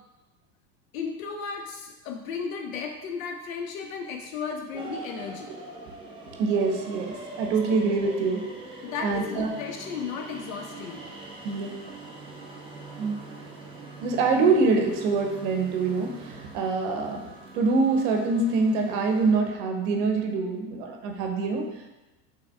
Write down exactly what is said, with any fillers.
introverts uh, bring the depth in that friendship and extroverts bring the energy. Yes, yes, I totally agree with you. That is And uh, refreshing, not exhausting. yeah. Because I do need an extrovert friend to, you know, uh, to do certain things that I would not have the energy to do, or not have the, you know,